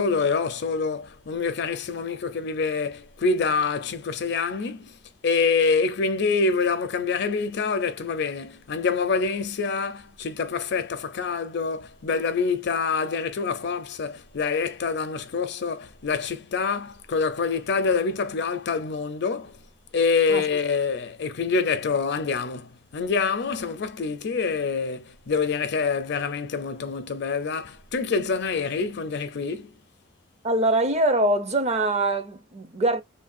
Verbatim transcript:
e ho solo un mio carissimo amico che vive qui da cinque sei anni e, e quindi volevamo cambiare vita. Ho detto va bene, andiamo a Valencia, città perfetta, fa caldo, bella vita, addirittura Forbes l'ha eletta l'anno scorso la città con la qualità della vita più alta al mondo e, oh. e quindi ho detto andiamo. Andiamo, siamo partiti e devo dire che è veramente molto molto bella. Tu in che zona eri quando eri qui? Allora, io ero zona